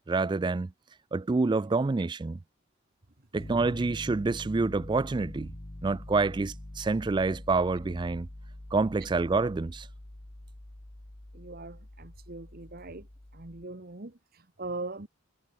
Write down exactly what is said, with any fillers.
rather than a tool of domination. Technology should distribute opportunity, not quietly s- centralize power behind complex algorithms. You are absolutely right. And you know, uh,